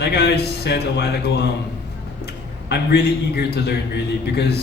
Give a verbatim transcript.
Like I said a while ago, um, I'm really eager to learn, really, because